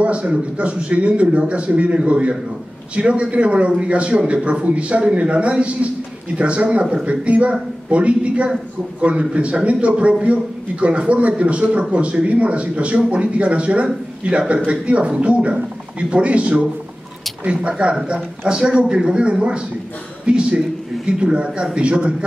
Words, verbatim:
basa en lo que está sucediendo y lo que hace bien el gobierno, sino que tenemos la obligación de profundizar en el análisis y trazar una perspectiva política con el pensamiento propio y con la forma en que nosotros concebimos la situación política nacional y la perspectiva futura. Y por eso esta carta hace algo que el gobierno no hace. Dice el título de la carta, y yo rescato